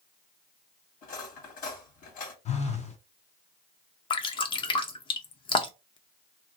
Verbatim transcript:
(no speech)